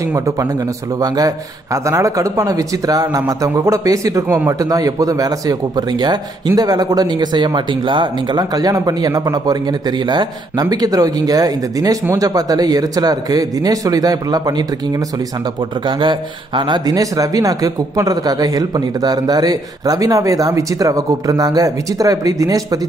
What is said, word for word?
மட்டும் பண்ணுங்கன்னு சொல்லுவாங்க. அதனால கடுப்பான விசித்ரா, நான் மற்றவங்க கூட பேசிட்டு இருக்கும்போது மட்டும்தான் எப்போதும் வேலை செய்ய கூப்பிடுறீங்க, இந்த வேலை கூட நீங்க செய்ய மாட்டீங்களா? நீங்கெல்லாம் கல்யாணம் பண்ணி என்ன பண்ண போறீங்கன்னு தெரியல, நம்பிக்கை துரோகிங்க, இந்த தினேஷ் மூஞ்ச பார்த்தாலே எரிச்சலா இருக்கு, தினேஷ் சொல்லி தான் இப்படிலாம் பண்ணிட்டு இருக்கீங்கன்னு சொல்லி சண்டை போட்டிருக்காங்க. ஆனா தினேஷ் ரவீனாக்கு குக் பண்றதுக்காக ஹெல்ப் பண்ணிட்டு தான் இருந்தாரு. ரவீனாவே தான் விசித்ராவை கூப்பிட்டு இருந்தாங்க. விசித்ரா இப்படி தினேஷ் பத்தி